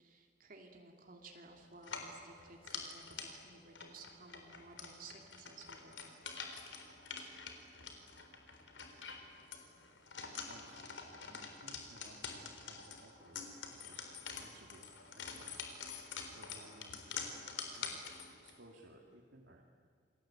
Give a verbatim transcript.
creating a culture of wellness that could significantly reduce common modern sicknesses over time. Exposure,